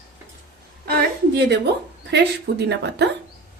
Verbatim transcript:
আর দিয়ে দেব ফ্রেশ পুদিনা পাতা।